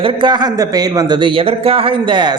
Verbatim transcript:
எதற்காக அந்த பெயர் வந்தது, எதற்காக இந்த